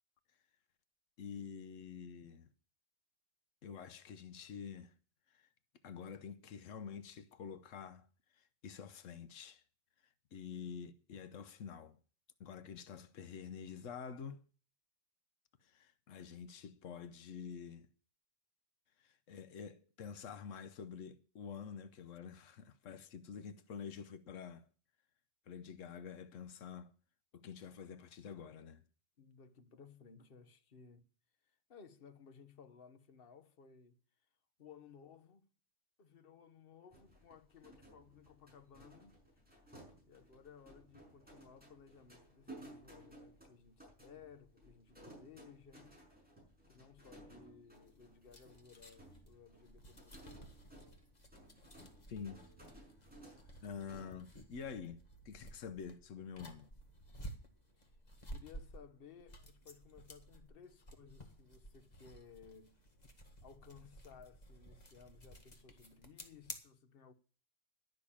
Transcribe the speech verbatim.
E eu acho que a gente agora tem que realmente colocar isso à frente e, e até o final. Agora que a gente está super reenergizado, a gente pode é, é, pensar mais sobre o ano, né? Porque agora parece que tudo que a gente planejou foi para para Lady Gaga é pensar o que a gente vai fazer a partir de agora, né? Daqui pra frente, eu acho que é isso, né? Como a gente falou lá no final, foi o ano novo, virou o ano novo com a queima de fogos em Copacabana. E agora é hora de continuar o planejamento desse novo ano, né? O que a gente espera, o que a gente deseja, e não só de Lady Gaga melhorar o L G B T. Sim. Ah, e aí? O que que você quer saber sobre o meu ano? Queria saber, a gente pode começar com três coisas que você quer alcançar assim, nesse ano. Já pensou sobre isso? Você tem